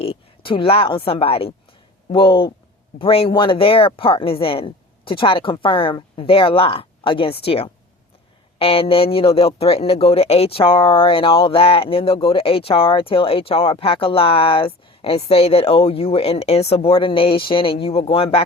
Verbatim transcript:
to lie on somebody will bring one of their partners in to try to confirm their lie against you. And then, you know, they'll threaten to go to H R and all that. And then they'll go to H R, tell H R a pack of lies and say that, oh, you were in insubordination and you were going back